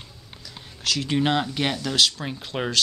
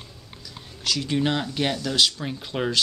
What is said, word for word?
because you do not get those sprinklers